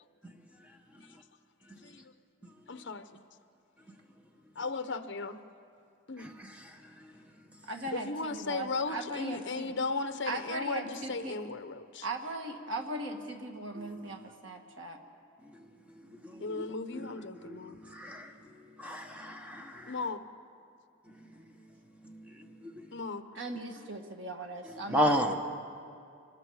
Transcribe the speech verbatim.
I'm sorry. I will talk to y'all. If you want to say roach and you, and you don't want to say the N-word, just say N-word roach. I've already, I've already had two people remove me off of Snapchat. They will remove you? I'm joking, Mom. Mom. Mom. I'm used to it, to be honest. I'm Mom.